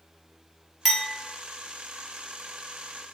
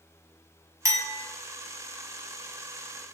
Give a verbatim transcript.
(no speech)